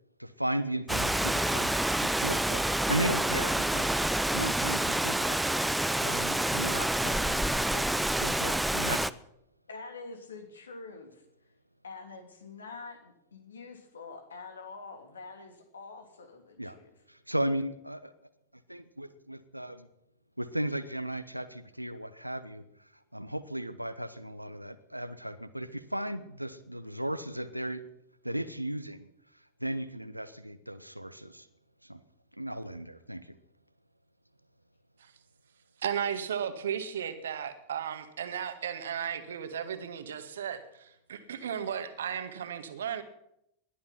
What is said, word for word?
to find the that is the truth, and it's not useful at all. That is also the yeah. truth. So um, uh, I think with with uh, with things like Gemini, ChatGPT, or what have you, um, hopefully you're bypassing a lot of that advertisement. But if you find the, the resources that they're that it's using, then you can investigate those sources. So I'll end there. Thank you. And I so appreciate that, um, and that, and, and I agree with everything you just said. And what I am coming to learn